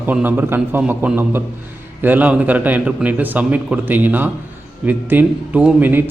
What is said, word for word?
account number, confirm account number இதெல்லாம் வந்து கரெக்டாக என்ட்ரு பண்ணிவிட்டு சப்மிட் கொடுத்தீங்கன்னா வித்தின் டூ மினிட்ஸ்